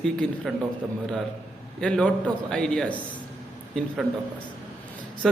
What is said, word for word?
speak in front of the mirror. A lot of ideas in front of us. So